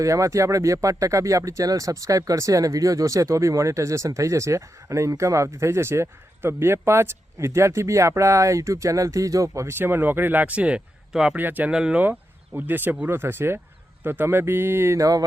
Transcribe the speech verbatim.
એમાંથી આપણે બે પાંચ ટકા બી આપણી ચેનલ સબસ્ક્રાઈબ કરશે અને વિડીયો જોશે તો બી મોનેટાઇઝેશન થઈ જશે અને ઇન્કમ આવતી થઈ જશે. તો બે પાંચ વિદ્યાર્થી બી આપણા યુટ્યુબ ચેનલથી જો ભવિષ્યમાં નોકરી લાગશે તો આપણી આ ચેનલનો ઉદ્દેશ્ય પૂરો થશે. તો તમે બી નવા